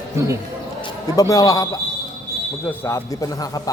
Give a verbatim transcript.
Di ba mga makapa? Magsasab, di pa nakakapa.